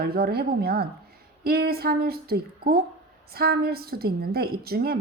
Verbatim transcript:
열거를 해보면 일, 삼일 수도 있고 삼일 수도 있는데 이 중에